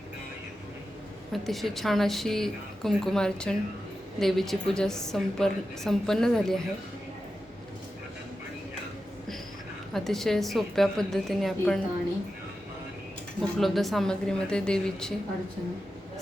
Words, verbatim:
अतिशय छान अशी कुंकुमार्चन देवीची पूजा संपन्न संपन्न झाली आहे. अतिशय सोप्या पद्धतीने आपण उपलब्ध सामग्रीमध्ये देवीची अर्चना